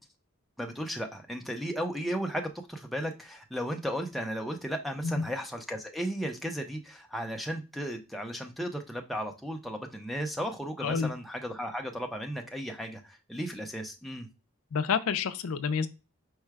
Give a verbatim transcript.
ما بتقولش لأ، أنت ليه أو إيه أول حاجة بتخطر في بالك لو أنت قُلت أنا لو قُلت لأ إمم. مثلًا هيحصل كذا، إيه هي الكذا دي علشان ت علشان تقدر تلبّي على طول طلبات الناس، سواء خروجة هاقول لك. مثلًا، حاجة ح حاجة طلبها منّك، أي حاجة، ليه في الأساس؟ إمم. باخاف الشخص اللي قدّامي يزعل.